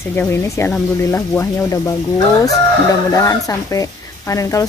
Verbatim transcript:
Sejauh ini sih alhamdulillah buahnya udah bagus. Mudah-mudahan sampai panen. Kalau